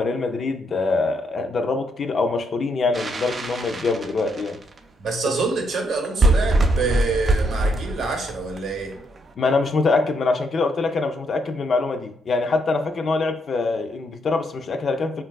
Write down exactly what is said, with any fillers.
ريال مدريد آه، دربوا كتير او مشهورين يعني لدرجه ان هم يتجابوا دلوقتي يعني. بس اظن تشابي الونسو لعب آه، مع جيل العشرة ولا ايه؟ ما انا مش متاكد من، عشان كده قلت لك انا مش متاكد من المعلومه دي يعني. حتى انا فاكر ان هو لعب في انجلترا بس مش متاكد هل كان في